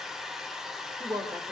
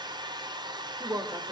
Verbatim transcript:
Well, that's